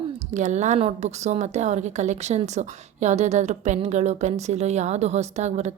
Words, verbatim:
ಎಲ್ಲ ನೋಟ್ಬುಕ್ಸು ಮತ್ತು ಅವ್ರಿಗೆ ಕಲೆಕ್ಷನ್ಸು ಯಾವುದ್ಯಾವ್ದಾದ್ರು ಪೆನ್ಗಳು ಪೆನ್ಸಿಲು ಯಾವುದು ಹೊಸದಾಗಿ ಬರುತ್ತೆ